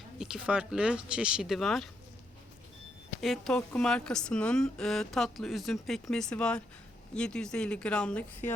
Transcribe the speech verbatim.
İki farklı çeşidi var. Et Torku markasının e, tatlı üzüm pekmezi var. yedi yüz elli gramlık fiyat.